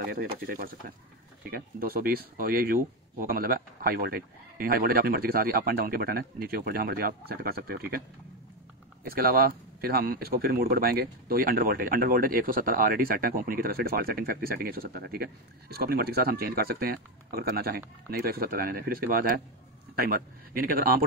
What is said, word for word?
गया तो ये पच्चीस से पढ़ सकते हैं, ठीक है। दो सौ बीस और ये यू वो का मतलब है हाई वोल्टेज, यानी हाई वोल्टेज अपनी मर्जी के साथ ही अप एंड डाउन के बटन है, नीचे ऊपर जहाँ मर्जी आप सेट कर सकते हो, ठीक है। इसके अलावा फिर हम इसको फिर मोड को दबाएंगे तो ये अंडर वोल्टेज अंडर वोल्टेज एक सौ सत्तर ऑलरेडी सेट है कंपनी की तरफ से, डिफॉल्ट सेटिंग फैक्ट्री सेटिंग एक सौ सत्तर है, ठीक है। इसको अपनी मर्जी के साथ हम चेंज कर सकते हैं अगर करना चाहें, नहीं तो एक सौ सत्तर रहने दें। फिर इसके बाद है टाइमर, यानी कि अगर आम